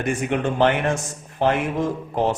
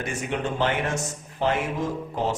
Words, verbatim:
that is equal to minus five cos